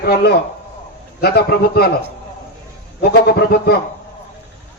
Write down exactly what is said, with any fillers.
గత ప్రభుత్వాలు ఒక్కొక్క ప్రభుత్వం